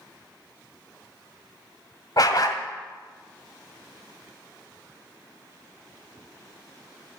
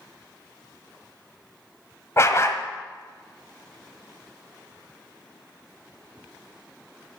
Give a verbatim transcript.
(no speech)